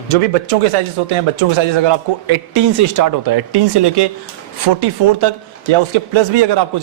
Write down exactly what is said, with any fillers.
जो भी बच्चों के साइजेस होते हैं, बच्चों के साइजेस अगर आपको अठारह से स्टार्ट होता है, अठारह से लेके चौवालीस तक या उसके प्लस भी अगर आपको